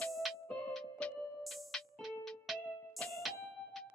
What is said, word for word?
(no speech)